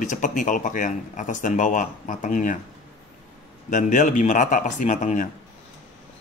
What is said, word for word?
lebih cepat nih kalau pakai yang atas dan bawah matangnya, dan dia lebih merata pasti matangnya.